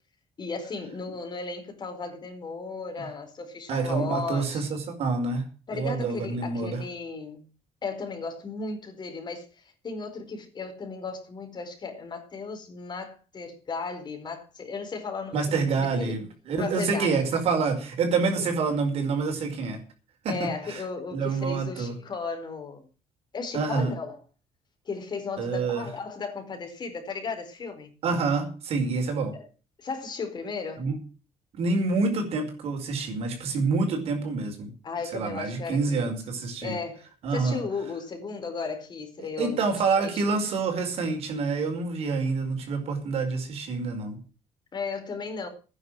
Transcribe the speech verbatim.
E assim, no, no elenco tá o Wagner Moura, Sophie Ah, então, um ator Choplot, sensacional, né? tá Eu ligado adoro aquele, Wagner Moura. aquele... é, eu também gosto muito dele, mas tem outro que eu também gosto muito, acho que é Matheus Matergali, Mate- eu não sei falar o nome Master dele. Gali, eu, eu sei quem é que você tá Matergali. falando. Eu também não sei falar o nome dele, não, mas eu sei quem é. É, aque- o, o Ele é que um bom fez o ator. Chicó no... É Chicó, Aham, não? Que ele fez o Alto da... Ai, ah, Alto da Compadecida, tá ligado esse filme? aham, sim, esse é bom. Você assistiu o primeiro? Hum, Nem muito tempo que eu assisti, mas, tipo assim, muito tempo mesmo. Ah, eu Sei lá, também, eu mais acho de que eu era quinze anos que eu criança. assisti. É. Você assistiu Aham. o, o segundo agora que estreou Então, falaram que recentemente? lançou recente, né? Eu não vi ainda, não tive a oportunidade de assistir ainda, não. É, eu também não.